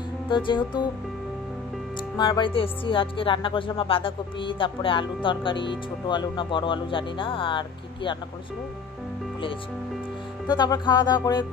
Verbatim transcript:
তো যেহেতু মার বাড়িতে এসেছি, আজকে রান্না করেছিলাম বাঁধাকপি, তারপরে আলু তরকারি, ছোটো আলু না বড় আলু জানি না, আর কি কি রান্না করেছিল ভুলে গেছি। তো তারপর খাওয়া দাওয়া করে